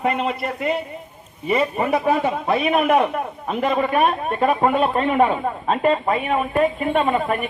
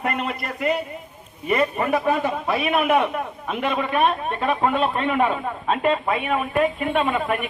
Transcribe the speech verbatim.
సైన్యం వచ్చేసి ఏ కొండ ప్రాంతం పైన ఉండారు, అందరు కూడా ఇక్కడ కొండల పైన ఉండారు. అంటే పైన ఉంటే కింద మన సైనికులు